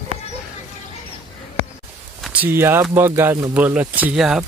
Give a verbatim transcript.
chia बगान बोल chia